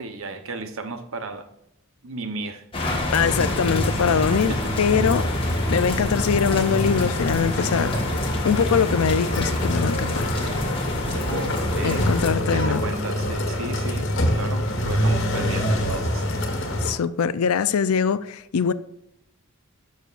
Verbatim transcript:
Y hay que alistarnos para mimir. Ah, exactamente, para dormir. Pero me va a encantar seguir hablando de libros. Finalmente, o sea, un poco a lo que me dedico, así que me va a encantar eh, encontrarte de nuevo. Sí, sí, claro. Súper, gracias, Diego. Y bueno.